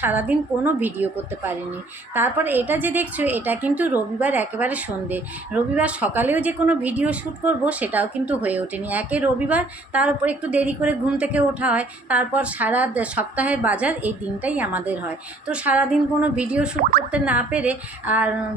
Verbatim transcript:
সারাদিন কোনো ভিডিও করতে পারিনি। তারপর এটা যে দেখছো এটা কিন্তু রবিবার একেবারে সন্ধে, রবিবার সকালেও যে কোনো ভিডিও শ্যুট করব সেটাও কিন্তু হয়ে ওঠেনি। একে রবিবার, তার উপর একটু দেরি করে ঘুম থেকে ওঠা হয়, তারপর সারা সপ্তাহের বাজার এই দিনটাই আমাদের হয়। তো সারাদিন কোনো ভিডিও শ্যুট করতে না পেরে আর